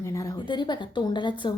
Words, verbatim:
घेणार आहोत. तरी बघा तोंडाला चव